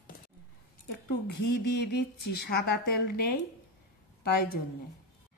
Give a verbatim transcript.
একটু ঘি দিয়ে দিচ্ছি, সাদা তেল নেই তাই জন্যে।